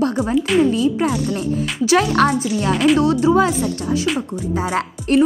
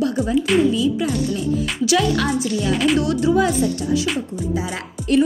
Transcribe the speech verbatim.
ಭಗವಂತನಲ್ಲಿ ಪ್ರಾರ್ಥನೆ. ಜೈ ಆಂಜನೇಯ ಎಂದು ಧ್ರುವ ಸರ್ಜಾ ಶುಭ ಕೋರಿದ್ದಾರೆ. ಇನ್ನು